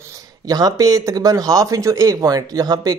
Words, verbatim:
यहाँ पे तकरीबन हाफ इंच और एक पॉइंट यहाँ पे